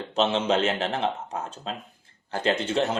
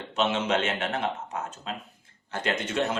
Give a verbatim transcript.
pengembalian dana nggak apa-apa, cuman hati-hati juga sama